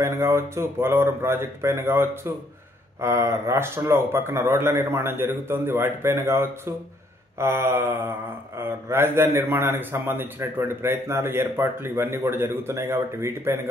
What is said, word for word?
పైన కావచ్చు, పోలవరం ప్రాజెక్టు పైన కావచ్చు, రాష్ట్రంలో ఒక పక్కన రోడ్ల నిర్మాణం జరుగుతోంది వాటిపైన కావచ్చు, రాజధాని నిర్మాణానికి సంబంధించినటువంటి ప్రయత్నాలు ఏర్పాట్లు ఇవన్నీ కూడా జరుగుతున్నాయి కాబట్టి వీటిపైన